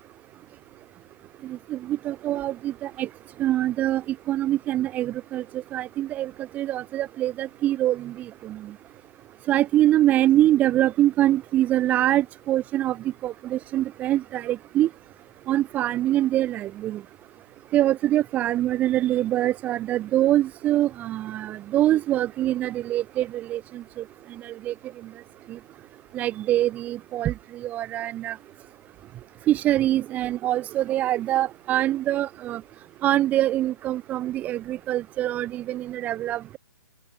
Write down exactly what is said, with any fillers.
Yes, if we talk about the, the extra, the economics and the agriculture, so I think the agriculture is also the plays a key role in the economy. So I think in the many developing countries, a large portion of the population depends directly on farming and their livelihood. They also the farmers and the laborers are the those uh, those working in the related relationships and the related industries like dairy, poultry, or and uh, fisheries, and also they are the earn the uh, earn their income from the agriculture or even in the developed.